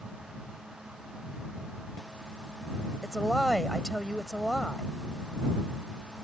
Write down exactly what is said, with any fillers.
It's a lie. I tell you it's a lie.